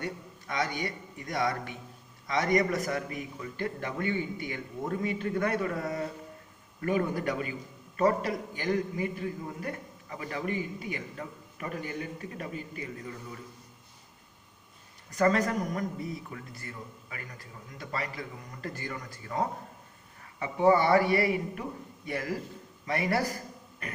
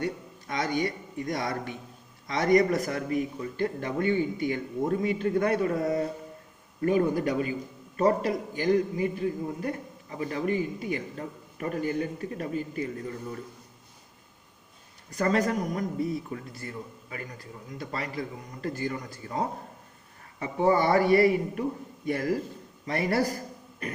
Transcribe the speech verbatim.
R A இது R B. R A plus R B equal to W into L. ஒரு மீட்டருக்கு தான் இதோட லோடு வந்து W. டோட்டல் L மீட்டருக்கு வந்து அப்போ W into L. Total L லென்த்துக்கு W into L இதோட load. Summation moment B equal to zero அப்படின்னு வச்சுக்கிறோம். இந்த பாயிண்டில் இருக்க மூமெண்ட்டு ஜீரோன்னு வச்சுக்கிறோம். அப்போது R A into L minus